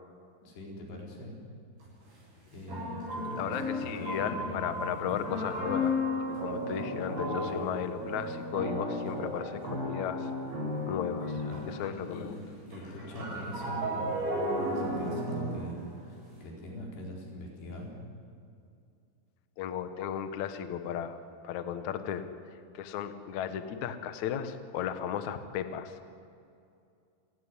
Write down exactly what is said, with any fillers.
Sí, ¿te parece? Eh, La verdad que sí, ideal para, para probar cosas nuevas. Como te dije antes, yo soy más de lo clásico y vos siempre apareces con ideas nuevas. Eso es lo que me gusta. Escuchate, ese clásico que, que tengas, que hayas investigado. Tengo, tengo un clásico para, para contarte que son galletitas caseras o las famosas pepas.